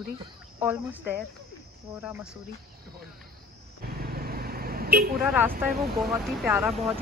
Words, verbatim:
Almost there, वो रहा मसूरी। जो पूरा रास्ता है वो बहुत ही प्यारा, बहुत